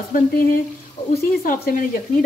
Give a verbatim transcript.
बनते हैं। उसी हिसाब से मैंने यखनी